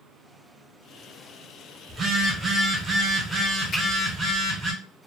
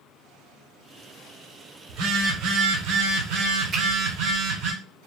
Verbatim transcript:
(no speech)